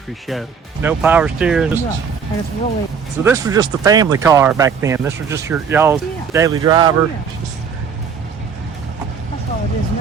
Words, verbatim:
pre-show. No power steering. Yeah, and it's really... So this was just the family car back then. This was just your y'all's yeah. daily driver. Oh, yeah. That's all it is now.